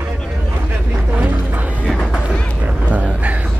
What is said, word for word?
But